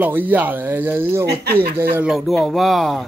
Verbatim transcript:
老一家的，这这我对人家老多吧。